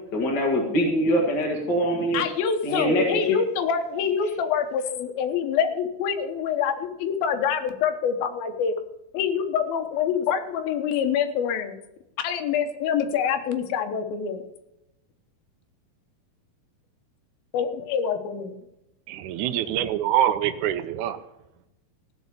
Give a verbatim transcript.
The one that was beating you up and had his forearm in you? I used to. He used to work. He used to work with me, and he let me quit. He went out. He, he started driving trucks or something like that. He used to, when he worked with me, we didn't mess around. I didn't mess with him until after he started working with me. But he did work with me. You just let him go on and be crazy, huh?